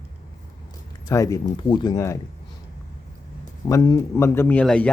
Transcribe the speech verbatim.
ใช่ดิมึงพูดง่ายๆดิมันมันจะมีอะไร